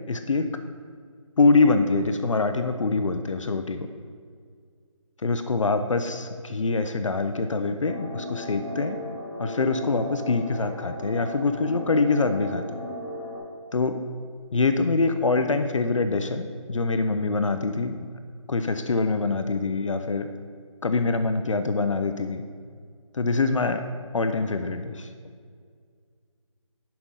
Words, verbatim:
इसकी एक पूड़ी बनती है जिसको मराठी में पूड़ी बोलते हैं उस रोटी को। फिर उसको वापस घी ऐसे डाल के तवे पे उसको सेकते हैं और फिर उसको वापस घी के साथ खाते हैं, या फिर कुछ कुछ लोग कढ़ी के साथ भी खाते हैं। तो ये तो मेरी एक ऑल टाइम फेवरेट डिश है जो मेरी मम्मी बनाती थी, कोई फेस्टिवल में बनाती थी या फिर कभी मेरा मन किया तो बना देती थी। तो this is my all time favourite dish.